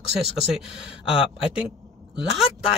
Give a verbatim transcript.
success kasi uh, I think lahat tayo